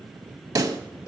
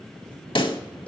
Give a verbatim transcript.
(no speech)